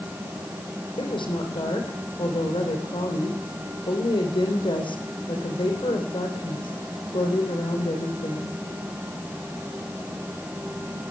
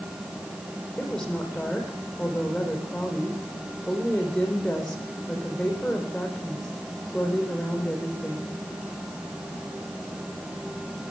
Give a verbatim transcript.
It was not dark, although rather cloudy, only a dim dusk, like a vapor of darkness, floating around everything.